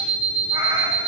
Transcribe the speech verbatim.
(no speech)